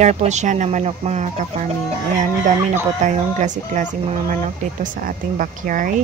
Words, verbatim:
Kaya po siya na manok mga ka-farming. Ayan, dami na po tayong klase-klase mga manok dito sa ating backyard.